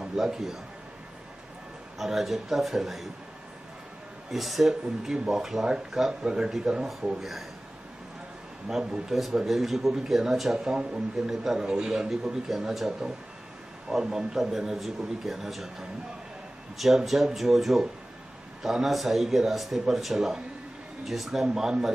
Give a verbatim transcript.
हमला किया, अराजकता फैलाई, इससे उनकी बौखलाहट का प्रकटीकरण हो गया है। मैं भूपेश बघेल जी को भी कहना चाहता हूं, उनके नेता राहुल गांधी को भी कहना चाहता हूं और ममता बनर्जी को भी कहना चाहता हूं, जब जब जो जो तानाशाही के रास्ते पर चला, जिसने मान